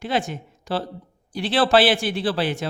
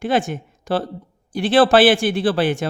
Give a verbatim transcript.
ঠিক আছে। তো এদিকেও পাই আছে, এদিকেও পাই আছে,